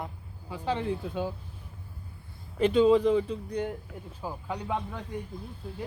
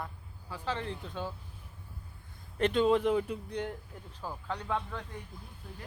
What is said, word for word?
সারে দিতেছ একটু ওই যে ওইটুক দিয়ে একটু সব খালি বাদ রয়েছে এইটুকু